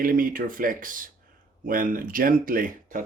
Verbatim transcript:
millimeter flex when gently touching